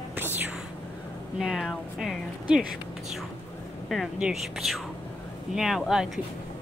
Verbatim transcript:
Now, and this, and this. Now I could